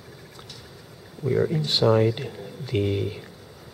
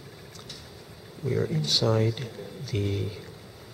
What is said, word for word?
We are inside the